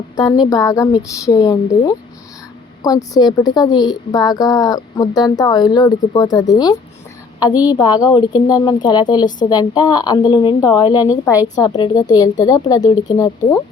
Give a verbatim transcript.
మొత్తాన్ని బాగా మిక్స్ చేయండి. కొంతసేపటికి అది బాగా ముద్దంతా ఆయిల్లో ఉడికిపోతుంది. అది బాగా ఉడికిందని మనకి ఎలా తెలుస్తుంది అంటే అందులో నుండి ఆయిల్ అనేది పైకి సపరేట్గా తేలుతుంది. అప్పుడు అది ఉడికినట్టు.